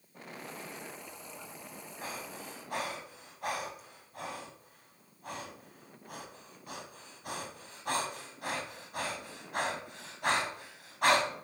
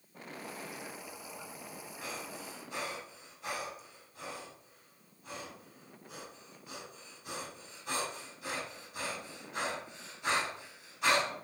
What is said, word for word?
(no speech)